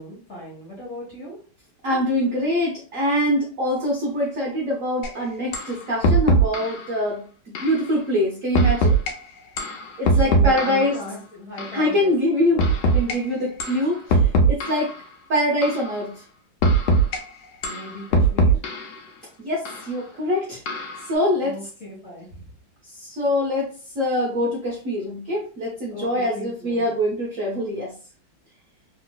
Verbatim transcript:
Fine. What about you? I'm doing great and also super excited about our next discussion about uh, the beautiful place. Can you imagine? It's like Why paradise. can't why I can't can this? give you I can give you the clue. It's like paradise on earth. Maybe Kashmir? Yes, you're correct. So let's Okay, fine. so let's uh, go to Kashmir. Okay, let's enjoy as Okay, if we are go. going to travel. Yes.